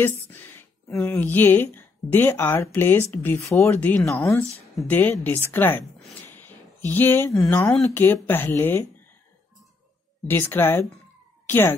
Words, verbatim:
इस ये they are placed before the nouns they describe, ये नाउन के पहले डिस्क्राइब किया